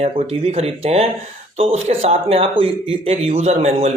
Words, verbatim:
या कोई टीवी खरीदते हैं तो उसके साथ में आपको एक यूज़र मैनुअल